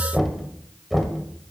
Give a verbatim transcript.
(no speech)